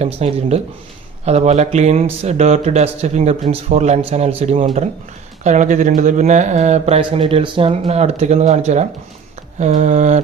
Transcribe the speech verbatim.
Items നൽകിയിട്ടുണ്ട്. അതുപോലെ cleanse dirt dust finger prints four lens and L C D monitor കാര്യങ്ങളൊക്കെ എഴുതിയിട്ടുണ്ട്. പിന്നെ പ്രൈസിങ് ഡീറ്റെയിൽസ് ഞാൻ അടുത്തേക്കൊന്ന് കാണിച്ചു തരാം.